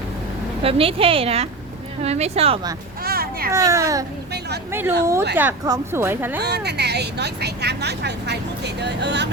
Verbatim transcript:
แบบนี้เท่นะทำไมไม่ชอบอ่ะเออเนี่ยไม่ร้อนไม่รู้จากของสวยซะแล้วแต่ไหนน้อยใส่การน้อยถ่ายถ่ายรูปเด็ดเลยเออ